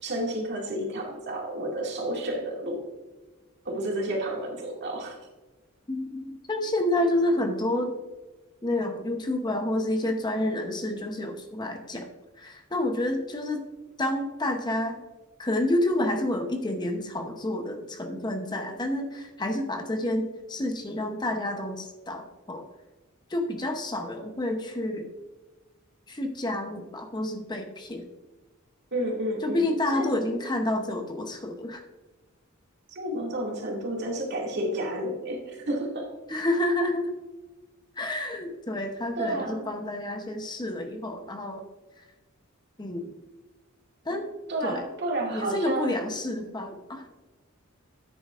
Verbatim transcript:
申请课是一条你知道我的首选的路，而不是这些旁门左道。像现在就是很多那种 YouTube 啊，或者是一些专业人士，就是有出来讲。那我觉得就是当大家可能 YouTube 还是会有一点点炒作的成分在啊，但是还是把这件事情让大家都知道哦，就比较少人会去去加入吧，或是被骗。嗯嗯，就毕竟大家都已经看到这有多扯了。所以某种程度真是感谢加入耶。对，他可能就是帮大家先试了以后，然后，嗯，但对，不然也是一个不良示范啊。